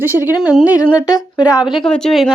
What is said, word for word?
ഇത് ശരിക്കും ഒന്ന് ഇരുന്നിട്ട് രാവിലെയൊക്കെ വെച്ച് വൈകുന്നേരം